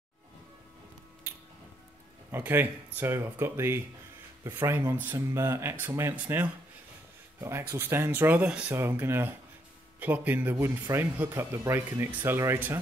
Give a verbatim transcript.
Okay, so I've got the the frame on some uh, axle mounts now, or axle stands rather, so I'm going to plop in the wooden frame, hook up the brake and the accelerator.